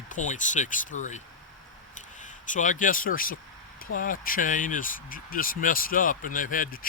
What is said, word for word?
point six three. So I guess their supply chain is j just messed up, and they've had to